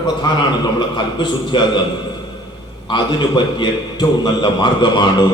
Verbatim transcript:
പ്രധാനമാണ് നമ്മളെ ഖൽബ് ശുദ്ധിയാകുക. അതിനു പറ്റിയ ഏറ്റവും നല്ല മാർഗമാണ്